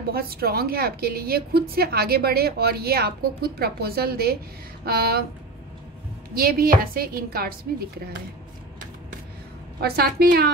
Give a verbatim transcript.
बहुत स्ट्रांग है आपके लिए, ये खुद से आगे बढ़े और ये आपको खुद प्रपोजल दे, आ, ये भी ऐसे इन कार्ड्स में दिख रहा है। और साथ में यहाँ